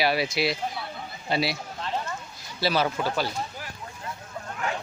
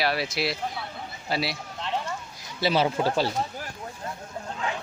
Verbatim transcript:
આવે છે અને એટલે મારો ફોટો પાડી